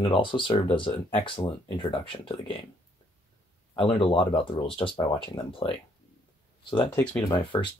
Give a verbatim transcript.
and it also served as an excellent introduction to the game. I learned a lot about the rules just by watching them play. So that takes me to my first